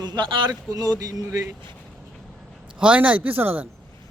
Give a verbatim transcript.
না আর কোনোদিন রে হয় নাই, পিছনে যান।